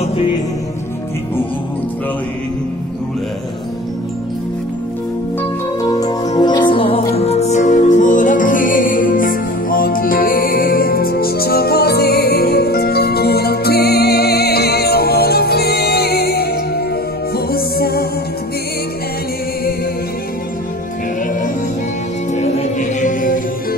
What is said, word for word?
A téki útra indul el. Az arc óra kész, atlét, s csak azért, hol a tél, hol a fény, hozzád még elér.